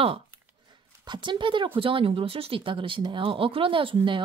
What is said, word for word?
받침 패드를 고정한 용도로 쓸 수도 있다 그러시네요. 어, 그러네요. 좋네요.